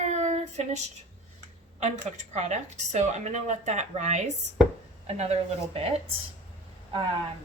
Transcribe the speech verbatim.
Finished uncooked product, so I'm gonna let that rise another little bit. Um,